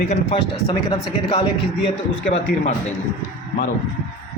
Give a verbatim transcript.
समीकरण फर्स्ट, समीकरण सेकेंड का आलेख खींच दिए तो उसके बाद तीर मार देंगे। मारो।